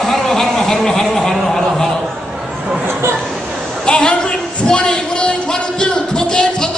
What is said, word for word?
Huddle, huddle, huddle, huddle, huddle, huddle, huddle. one hundred twenty, what are they trying to do? Cook eggs on the